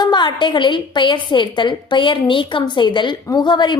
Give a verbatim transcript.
குடும்ப அட்டைகளில் பெயர் சேர்த்தல், பெயர் நீக்கம் செய்தல், முகவரி